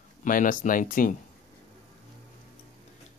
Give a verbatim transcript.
minus nineteen.